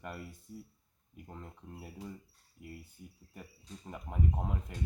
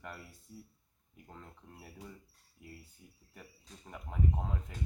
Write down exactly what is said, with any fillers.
t'as réussi, ils vont m'incriminer d'eux, ils réussissent peut-être, je ne pas demander comment le faire.